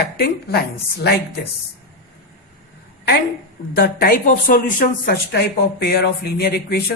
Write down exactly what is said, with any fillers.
acting lines like this. And the type of solutions, such type of pair of linear equations